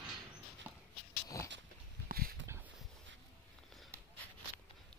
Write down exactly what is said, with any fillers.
(no speech)